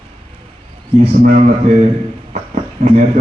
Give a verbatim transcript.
ഈ സമ്മേളനത്തെ നേരത്തെ